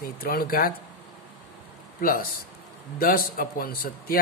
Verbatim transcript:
ત્રણ ઘાત પ્લસ દસ અપોન સત્યાવીસ